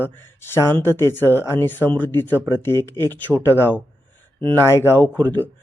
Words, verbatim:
शांततेचं आणि समृद्धीचं प्रतीक एक छोटं गाव, नायगाव खुर्द.